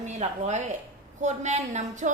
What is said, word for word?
มีหลักร้อยโคตรแม่นนำโชค